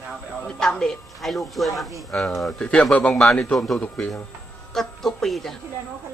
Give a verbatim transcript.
มีตามเด็กให้ลูกช่วยมาเออที่อำเภอบางบานนี่ท่วมทุกปีใช่ไหมก็ทุกปีจ้ะ